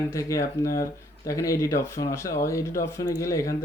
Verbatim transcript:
থেকে আপনার দেখেন এডিট অপশন আসে, এডিট অপশনে গেলে এখান